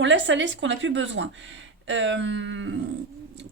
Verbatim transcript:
on laisse aller ce qu'on n'a plus besoin. Euh,